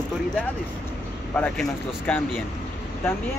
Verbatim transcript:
autoridades para que nos los cambien. También